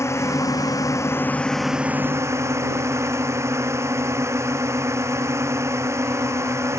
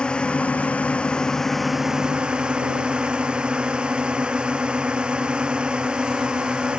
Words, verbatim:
(no speech)